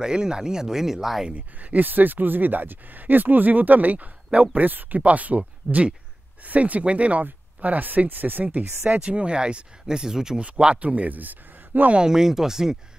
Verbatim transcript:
para ele na linha do N-Line. Isso é exclusividade. Exclusivo também é o preço que passou de cento e cinquenta e nove para cento e sessenta e sete mil reais nesses últimos quatro meses. Não é um aumento assim